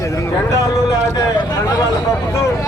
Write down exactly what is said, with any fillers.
జెండాలు లేకపోతే జెండాలు తప్పుతూ